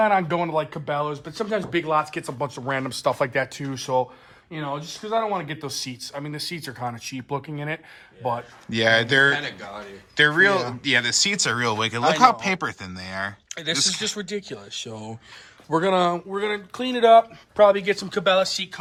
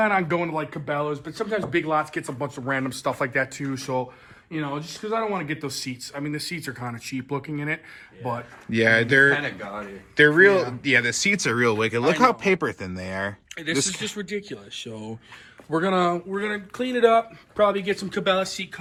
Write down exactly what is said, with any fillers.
I'm going to like Cabela's, but sometimes Big Lots gets a bunch of random stuff like that too. So, you know, just because I don't want to get those seats. I mean, the seats are kind of cheap looking in it, yeah. but yeah, I mean, they're kind of gaudy. They're real. Yeah. yeah, the seats are real wicked. Look how paper thin they are. This, this is just ridiculous. So we're gonna we're gonna clean it up. Probably get some Cabela seat